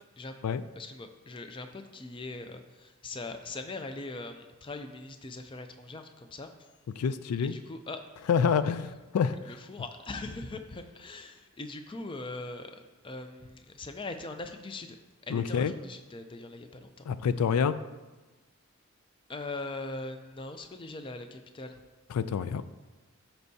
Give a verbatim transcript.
J'ai un... Ouais. Excuse-moi, je- j'ai un pote qui est. euh, sa, sa mère, elle est, euh, travaille au ministre des Affaires étrangères, un truc comme ça. Ok, Et du stylé. coup, ah, le, le four. Et du coup, euh, euh, sa mère a été en Afrique du Sud. Elle Ok. était en Afrique du Sud d'a- d'ailleurs, là, il n'y a pas longtemps. À Pretoria. Euh, non, c'est quoi déjà la, la capitale? Pretoria.